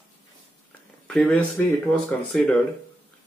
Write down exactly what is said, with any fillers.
Previously it was considered